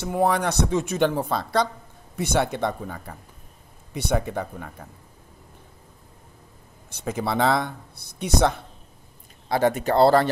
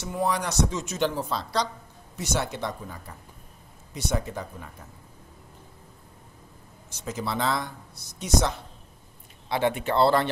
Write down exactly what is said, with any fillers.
semuanya setuju dan mufakat, bisa kita gunakan. Bisa kita gunakan. Sebagaimana kisah ada tiga orang yang